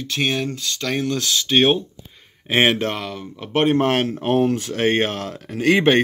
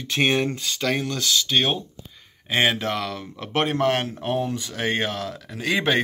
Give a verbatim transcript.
ten stainless steel. And um, a buddy of mine owns a uh, an eBay